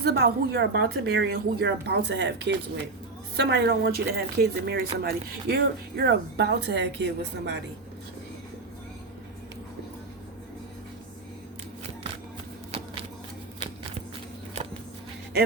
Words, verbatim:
It's about who you're about to marry and who you're about to have kids with. Somebody don't want you to have kids and marry somebody. You're you're about to have kids with somebody.